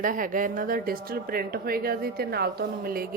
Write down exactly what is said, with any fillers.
ਜਿਹੜਾ ਹੈਗਾ ਇਹਨਾਂ ਦਾ ਡਿਜੀਟਲ ਪ੍ਰਿੰਟ ਹੋਏਗਾ ਜੀ ਤੇ ਨਾਲ ਤੁਹਾਨੂੰ ਮਿਲੇਗੀ